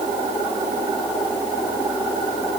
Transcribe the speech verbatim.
(no speech)